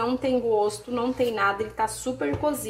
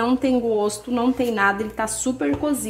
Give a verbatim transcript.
Não tem gosto, não tem nada, ele tá super cozido.